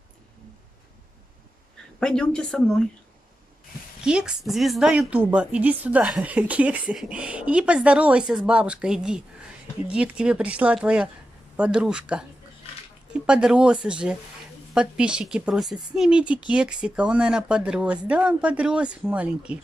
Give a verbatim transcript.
Пойдемте со мной. Кекс, звезда Ютуба. Иди сюда, Кексик. Иди поздоровайся с бабушкой, иди. Иди, к тебе пришла твоя подружка. Ты подрос уже. Подписчики просят, снимите Кексика. Он, наверное, подрос. Да, он подрос маленький.